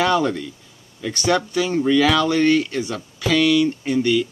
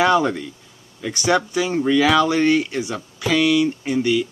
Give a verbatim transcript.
reality. Accepting reality is a pain in the